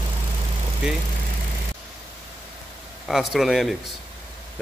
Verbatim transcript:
Ok? Astro, né, amigos?